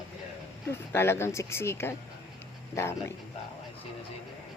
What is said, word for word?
Talagang siksikan. Dami.